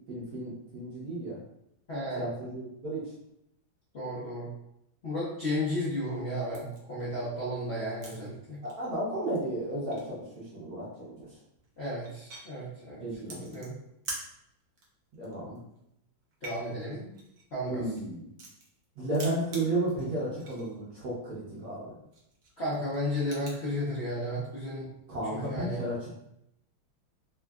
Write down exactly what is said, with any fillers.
Film, film, filmci değil ya. He, Tiyatroculukları için. doğru doğru. Murat Cemcir diyorum ya ben. Komedi dalında yani özellikle. Adam komedi özel çalışıyor şimdi Murat Cemcir. Evet, evet, evet. Evet. Devam. Devam edelim. Tamam. Levent Kırca mı Peker Açıkalın mı? Çok kritik abi. Kanka bence Levent Kırca'dır ya. Levent Kırca'nın... Kanka Peker Açık.